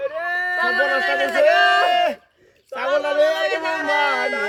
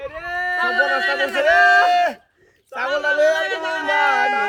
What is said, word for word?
ছাগল